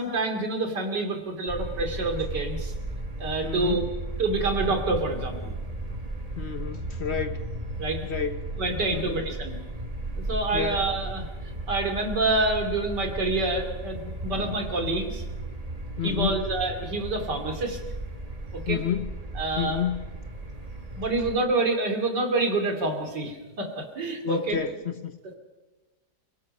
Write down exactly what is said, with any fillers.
Sometimes, you know, the family would put a lot of pressure on the kids uh, to mm-hmm. to become a doctor, for example. Mm-hmm. Right. Right. Right. To enter into medicine. So I yeah. uh, I remember during my career, uh, one of my colleagues, mm-hmm. he was uh, he was a pharmacist. Okay. Mm-hmm. Uh, mm-hmm. But he was not very he was not very good at pharmacy. Okay. Okay.